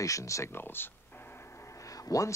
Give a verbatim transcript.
signals. One